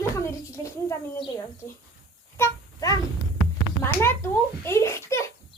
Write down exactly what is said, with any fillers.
Kamera çizekini zaminle de yazdı. Tamam. Mana tu erikte.